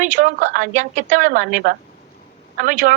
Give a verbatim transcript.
ଆମେ ଜଣଙ୍କ ଆଜ୍ଞା କେତେବେଳେ ମାନିବା? ଆମେ ଜଣ